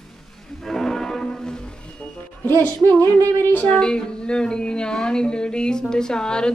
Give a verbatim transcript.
രശ്മി എങ്ങനെയുണ്ടായി പരീക്ഷ? ഞാനില്ലടി